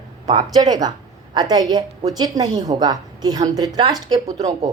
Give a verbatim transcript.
पाप चढ़ेगा। अतः यह उचित नहीं होगा कि हम धृतराष्ट्र के पुत्रों को